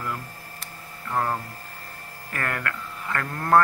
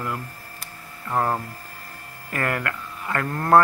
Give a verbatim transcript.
them, um, and I might